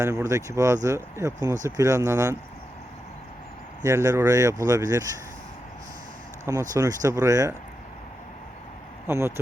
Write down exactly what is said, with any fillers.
Yani buradaki bazı yapılması planlanan yerler oraya yapılabilir. Ama sonuçta buraya amatör